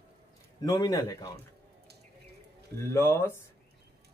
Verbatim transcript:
nominal account, loss